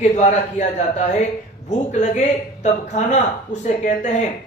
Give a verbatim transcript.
के द्वारा किया जाता है। भूख लगे तब खाना, उसे कहते हैं